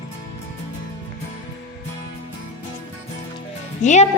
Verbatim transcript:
ये